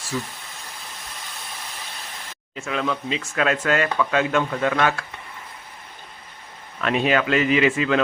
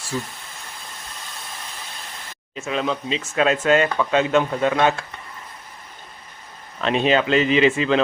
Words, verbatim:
हे सगळं मग मिक्स करायचं आहे पक्का एकदम खतरनाक. आणि हे आपली जी रेसिपी बनव